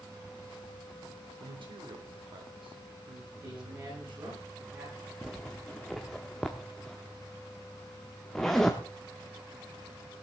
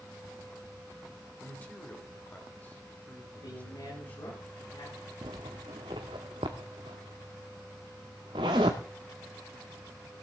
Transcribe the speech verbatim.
Material class. The man's room. Yeah.